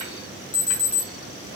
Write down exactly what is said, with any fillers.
(no speech)